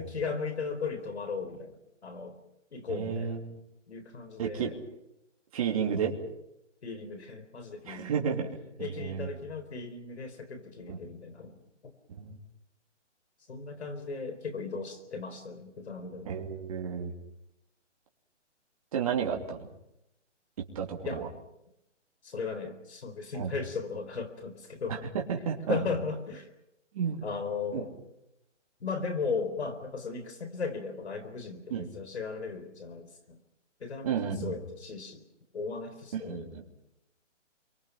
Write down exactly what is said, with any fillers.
気が向いたところに泊まろうみたいな、あの行こうみたいないう感じで、フィーリングでフィーリングでマジでフィーリングで駅にいた時のフィーリングでサクッと決めてみたいな、そんな感じで結構移動してましたね、ベトナムでも。で何があったの？行ったところは。それがね、その別に大したことはなかったんですけど、あの、まあでも、まあ、やっぱその行く先々でやっぱ外国人って珍しがられるじゃないですか。ベトナムってすごい優しいし、大穴人すごい。